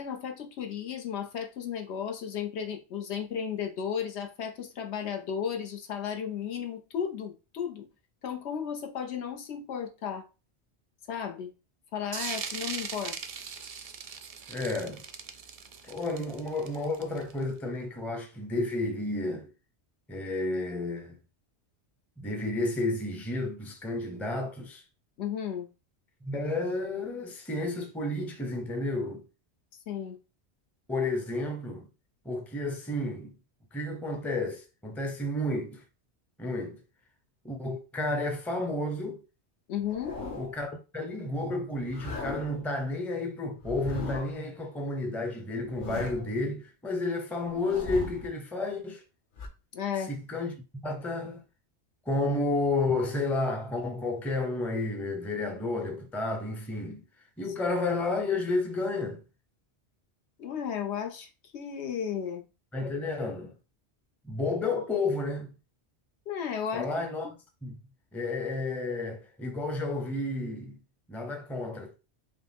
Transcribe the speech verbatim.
afeta o turismo, afeta os negócios, os, empre... os empreendedores, afeta os trabalhadores, o salário mínimo, tudo, tudo. Então, como você pode não se importar, sabe? Falar, ah, é que não me importa. É. Uma, uma outra coisa também que eu acho que deveria, é, deveria ser exigido dos candidatos uhum. é ciências políticas, entendeu? Sim. Por exemplo, porque assim, o que que acontece? Acontece muito, muito. O cara é famoso, uhum. o cara ligou para político, o cara não tá nem aí pro povo, não tá nem aí com a comunidade dele, com o bairro dele, mas ele é famoso e aí o que que ele faz? É. Se candidata como, sei lá, como qualquer um aí, vereador, deputado, enfim. E o cara vai lá e às vezes ganha. É, eu acho que... Tá entendendo? Bobo é o povo, né? É, eu acho Falar, nossa, é, é, igual já ouvi, nada contra.